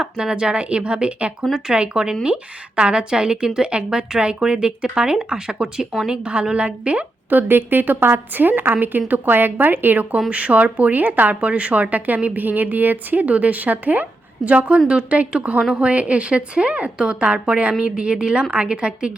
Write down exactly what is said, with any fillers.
আপনারা যারা এভাবে এখনও ট্রাই করেননি তারা চাইলে কিন্তু একবার ট্রাই করে দেখতে পারেন, আশা করছি অনেক ভালো লাগবে। তো দেখতেই তো পাচ্ছেন আমি কিন্তু কয়েকবার এরকম সর পরিয়ে তারপরে সরটাকে আমি ভেঙে দিয়েছি দুধের সাথে। যখন দুধটা একটু ঘন হয়ে এসেছে তো তারপরে আমি দিয়ে দিলাম আগে থাকতে